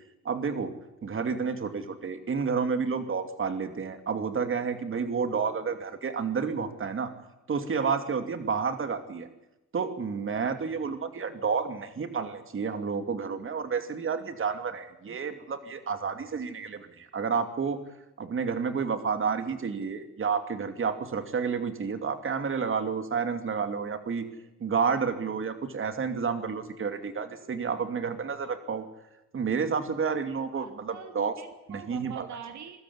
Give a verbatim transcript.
अब देखो, घर इतने छोटे छोटे, इन घरों में भी लोग डॉग्स पाल लेते हैं। अब होता क्या है कि भाई वो डॉग अगर घर के अंदर भी भौंकता है ना, तो उसकी आवाज क्या होती है, बाहर तक आती है। तो मैं तो ये बोलूंगा कि यार डॉग नहीं पालने चाहिए हम लोगों को घरों में। और वैसे भी यार ये जानवर हैं, ये मतलब ये आजादी से जीने के लिए बने हैं। अगर आपको अपने घर में कोई वफादार ही चाहिए, या आपके घर की आपको सुरक्षा के लिए कोई चाहिए, तो आप कैमरे लगा लो, सायरेंस लगा लो, या कोई गार्ड रख लो, या कुछ ऐसा इंतजाम कर लो सिक्योरिटी का, जिससे कि आप अपने घर पे नजर रख पाओ। तो मेरे हिसाब से तो यार इन लोगों को मतलब आजकल डॉग्स देखो, नहीं ही पालना वफादारी चाहिए।